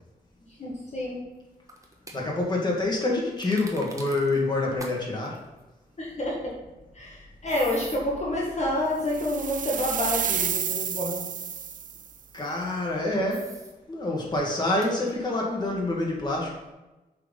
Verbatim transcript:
Sim. Daqui a pouco vai ter até isca de tiro pro Igor aprender a atirar. É, eu acho que eu vou começar a dizer que eu não vou ser babá do Igor. Cara, é. Os pais saem e você fica lá cuidando de um bebê de plástico.